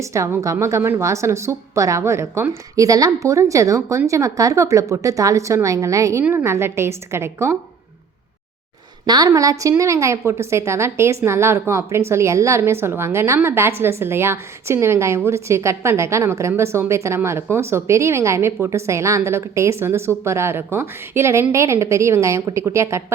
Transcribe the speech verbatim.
டேஸ்ட்டாகவும் கம கமன் வாசனை சூப்பராகவும் இருக்கும். இதெல்லாம் புரிஞ்சதும் கொஞ்சமாக கருவேப்பிலை போட்டு தாளிச்சோன்னு வைங்களேன், இன்னும் நல்ல டேஸ்ட் கிடைக்கும். நார்மலாக சின்ன வெங்காயம் போட்டு சேர்த்தா தான் டேஸ்ட் நல்லாயிருக்கும் அப்படின்னு சொல்லி எல்லாருமே சொல்லுவாங்க. நம்ம பேச்சுலர்ஸ் இல்லையா, சின்ன வெங்காயம் உரித்து கட் பண்ணுறக்கா நமக்கு ரொம்ப சோம்பேத்தனமாக இருக்கும். ஸோ பெரிய வெங்காயமே போட்டு செய்யலாம், அந்தளவுக்கு டேஸ்ட் வந்து சூப்பராக இருக்கும். இல்லை ரெண்டே ரெண்டு பெரிய வெங்காயம் குட்டி குட்டியாக கட்